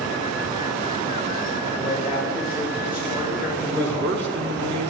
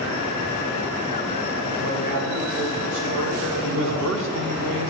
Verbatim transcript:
was worse than